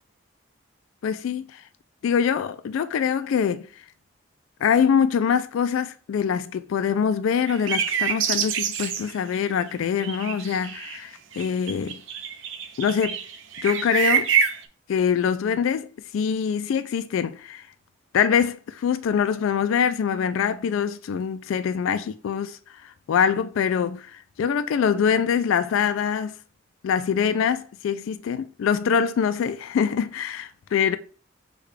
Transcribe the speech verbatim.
Pues sí, digo yo, yo creo que hay mucho más cosas de las que podemos ver o de las que estamos tal vez dispuestos a ver o a creer, ¿no? O sea, eh, no sé, yo creo que los duendes sí, sí existen. Tal vez justo no los podemos ver, se mueven rápidos, son seres mágicos o algo, pero yo creo que los duendes, las hadas, las sirenas sí existen. Los trolls no sé, pero